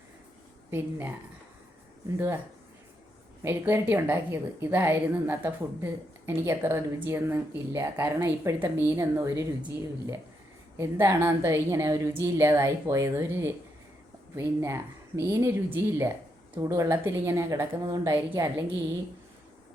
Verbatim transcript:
പിന്നെ എന്തുവാ മെഴുക്കുവരട്ടി ഉണ്ടാക്കിയത്. ഇതായിരുന്നു ഇന്നത്തെ ഫുഡ്. എനിക്ക് അത്ര രുചിയൊന്നും ഇല്ല, കാരണം ഇപ്പോഴത്തെ മീനൊന്നും ഒരു രുചിയും ഇല്ല. എന്താണ് എന്തോ ഇങ്ങനെ രുചിയില്ലാതായി പോയത്. ഒരു പിന്നെ മീന് രുചിയില്ല, ചൂടുവെള്ളത്തിൽ ഇങ്ങനെ കിടക്കുന്നത് കൊണ്ടായിരിക്കും. അല്ലെങ്കിൽ ഈ